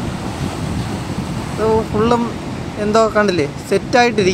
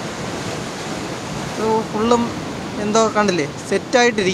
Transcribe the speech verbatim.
ഫുള്ളും എന്തോ കണ്ടില്ലേ സെറ്റായിട്ടിരിക്കും.